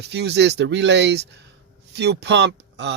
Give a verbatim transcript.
fuses, the relays, fuel pump, uh,